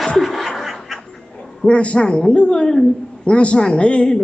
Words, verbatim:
Ngasang, ano ba? Ngasang, eh.